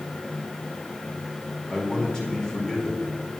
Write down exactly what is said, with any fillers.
I wanted to be forgiven.